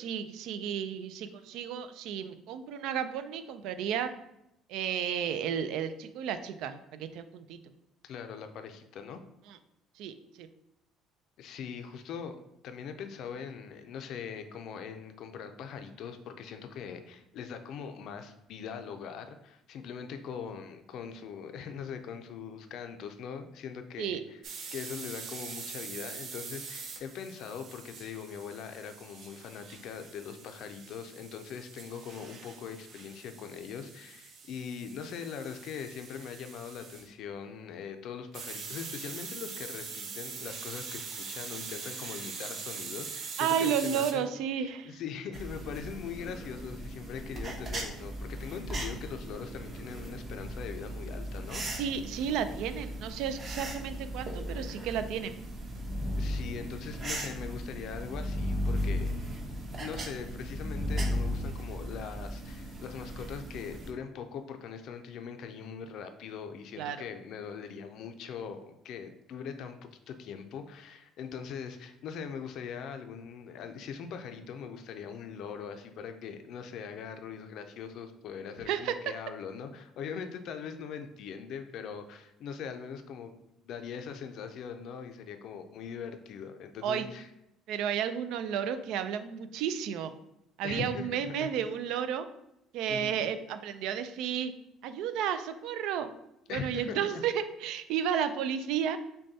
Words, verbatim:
si, si, si consigo, si compro un Agaponni, compraría eh, el, el chico y la chica, para que estén juntitos. Claro, la parejita, ¿no? Mm, sí, sí. Sí, justo también he pensado en, no sé, como en comprar pajaritos porque siento que les da como más vida al hogar, simplemente con, con su, no sé, con sus cantos, ¿no? Siento que, Sí, que eso le da como mucha vida. Entonces he pensado, porque te digo, mi abuela era como muy fanática de los pajaritos, entonces tengo como un poco de experiencia con ellos. Y no sé, la verdad es que siempre me ha llamado la atención eh, todos los pajaritos, especialmente los que repiten las cosas que escuchan o intentan como imitar sonidos. Siento que Ay, los se me loros, hacen, sí. sí, me parecen muy graciosos y siempre he querido tener uno, porque tengo entendido que los loros también tienen una esperanza de vida muy alta, ¿no? Sí, sí la tienen. No sé exactamente cuánto, pero sí que la tienen. Sí, entonces no sé, me gustaría algo así, porque no sé, precisamente no me gustan como las, las mascotas que duren poco, porque honestamente yo me encariño muy rápido y siento Claro. que me dolería mucho que dure tan poquito tiempo. Entonces, no sé, me gustaría algún, al- si es un pajarito, me gustaría un loro, así para que, no sé, haga ruidos graciosos, poder hacer como que hablo, ¿no? Obviamente tal vez no me entiende, pero no sé, al menos como daría esa sensación, ¿no? Y sería como muy divertido. Entonces, Hoy, pero hay algunos loros que hablan muchísimo. Había un meme de un loro ujú. que aprendió a decir, ayuda, socorro. Bueno, y entonces iba la policía